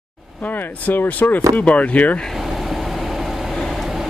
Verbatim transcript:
Alright, so we're sort of foobarred here.